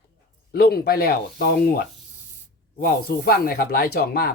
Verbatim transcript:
ลงไปแล้วตองงวดว้าวสู่ฟังเลยครับหลายช่องมาก